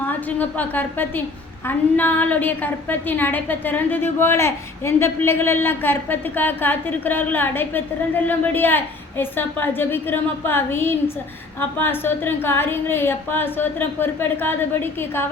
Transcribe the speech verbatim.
மாற்றுங்கப்பா கற்பத்தின் அன்னாளுடைய கற்பத்தின் அடைப்பை திறந்தது போல எந்த பிள்ளைகள் எல்லாம் கற்பத்துக்காக காத்திருக்கிறார்களோ அடைப்பை திறந்தள்ளும்படியாய் எஸ்அப்பா ஜபிக்கிறோம் அப்பா வீண் அப்பா சோத்திரம் காரியங்களை அப்பா சோத்திரம் பொறுப்பெடுக்காதபடிக்கு